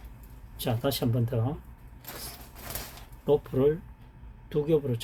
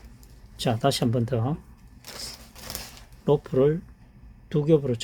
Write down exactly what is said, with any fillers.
자, 다시 한 번 더 로프를 두 겹으로